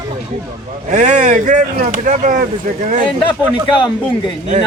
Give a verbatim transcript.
Eh, endapo nikawa mbunge